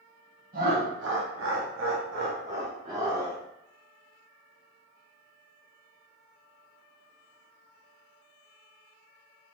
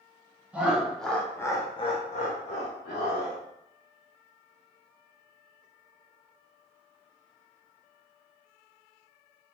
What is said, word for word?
(no speech)